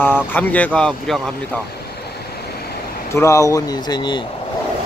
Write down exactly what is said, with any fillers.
아, 감개가 무량합니다. 돌아온 인생이